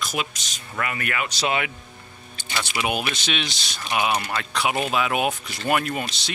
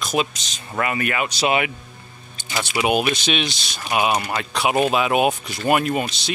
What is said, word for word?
clips around the outside. That's what all this is. Um, I cut all that off because one, you won't see